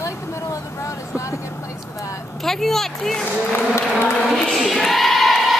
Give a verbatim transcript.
I like the middle of the road is not a good place for that. Parking lot team.